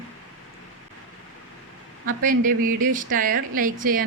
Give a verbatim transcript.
അപ്പോൾ എൻ്റെ വീഡിയോ ഇഷ്ടമായാൽ ലൈക്ക് ചെയ്യാൻ